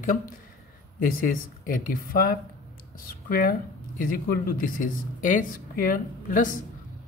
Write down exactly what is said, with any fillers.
come. This is eighty-five square is equal to this is a square plus